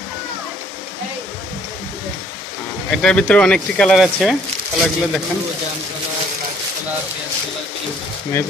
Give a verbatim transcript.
এটার ভিতরে অনেকটি কালার আছে, কালারগুলো দেখেন।